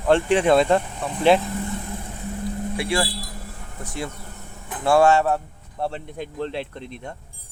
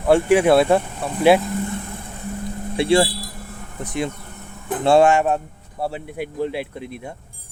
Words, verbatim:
અલતીને હવે તો કમ્પ્લેટ થઈ ગયો. પછી નવા બાબનની સાઈડ બોલ ટાઈટ કરી દીધા.